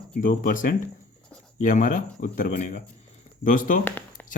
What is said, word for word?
दो परसेंट, ये हमारा उत्तर बनेगा। दोस्तों